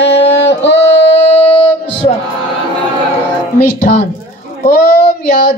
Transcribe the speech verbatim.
ओम स्वाहा मिष्ठान ओम याद